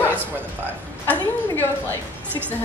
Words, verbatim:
It's more than five. I think I'm gonna go with like six and a half.